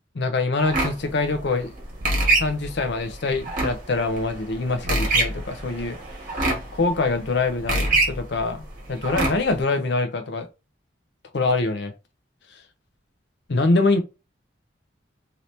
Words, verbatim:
なんか今のうちの世界旅行さんじゅっさいまでしたいってなったらもうマジで今しかできないとか、そういう後悔がドライブになる人とか、ドライ何がドライブになるかとかところあるよね。何でもいい